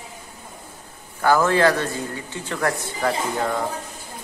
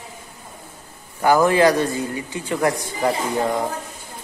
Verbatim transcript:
का हो यादव जी, लिट्टी चोखा खाती है।